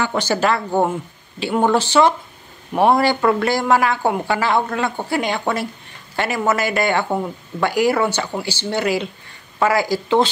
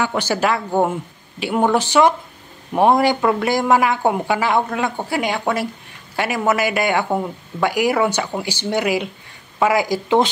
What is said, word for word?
ako sa dagom, di mo lusot. Mo na problema na ako, mukanaog na lang ko kini ako ning kani mo na day akong bairon sa akong ismeril para itus